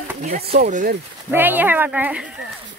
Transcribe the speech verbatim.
Sâu rồi lên. Mẹ như hai mặt này.